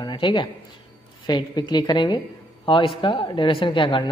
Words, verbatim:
ठीक है। फेट पे क्लिक करेंगे और इसका ड्यूरेशन क्या करना